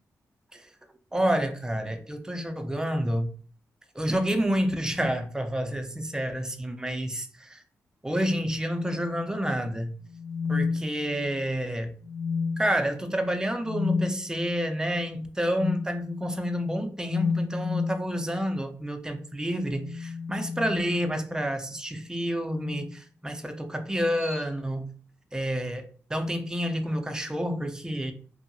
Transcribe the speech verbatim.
Olha, cara, eu tô jogando. Eu joguei muito já, pra falar ser sincero, assim, mas hoje em dia eu não tô jogando nada. Porque, cara, eu tô trabalhando no P C, né? Então tá me consumindo um bom tempo. Então eu tava usando o meu tempo livre mais para ler, mais para assistir filme, mais para tocar piano, é, dar um tempinho ali com o meu cachorro, porque